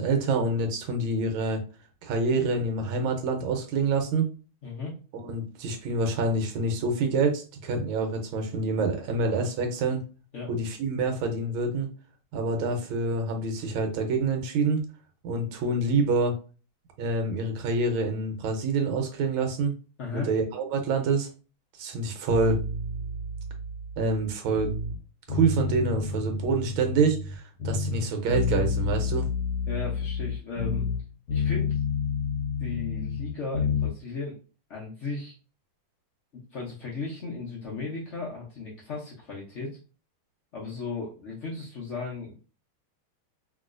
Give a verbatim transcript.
älter und jetzt tun die ihre Karriere in ihrem Heimatland ausklingen lassen. Mhm. Und die spielen wahrscheinlich für nicht so viel Geld. Die könnten ja auch jetzt zum Beispiel in die M L S wechseln, wo Ja. die viel mehr verdienen würden. Aber dafür haben die sich halt dagegen entschieden und tun lieber ähm, ihre Karriere in Brasilien ausklingen lassen, wo Aha. der ihr Heimatland ist. Das finde ich voll, ähm, voll cool von denen und voll so bodenständig, dass die nicht so geldgeil sind, weißt du? Ja, verstehe ich. Ähm, ich finde die Liga in Brasilien an sich, also verglichen in Südamerika, hat die eine krasse Qualität. Aber so, würdest du sagen,